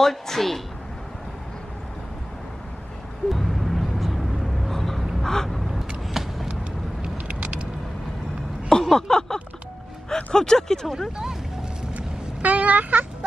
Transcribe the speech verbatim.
옳지. 갑자기 저를?